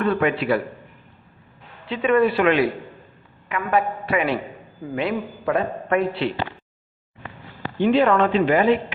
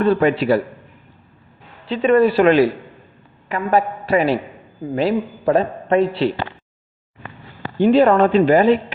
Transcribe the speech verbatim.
பயிற்சிகள். சித்திரவதை சூழலில் கம்பேக் ட்ரைனிங் மேம்பட பயிற்சி. இந்திய ராணுவத்தின் வேலை